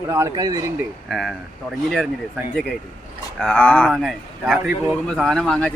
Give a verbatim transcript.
ആൾക്കാർ വരുന്നുണ്ട് തുടങ്ങിയില്ലേ അറിഞ്ഞിട്ട് സഞ്ചൊക്കെ ആയിട്ട് വാങ്ങാൻ രാത്രി പോകുമ്പോ സാധനം വാങ്ങാൻ